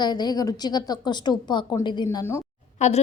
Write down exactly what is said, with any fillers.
ಇದೆ. ಈಗ ರುಚಿಗೆ ತಕ್ಕಷ್ಟು ಉಪ್ಪು ಹಾಕ್ಕೊಂಡಿದ್ದೀನಿ ನಾನು. ಅದ್ರ